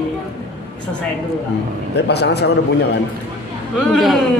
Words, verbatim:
Selesai dulu lah. Hmm. Tapi pasangan sekarang udah punya kan? Hmm. Udah.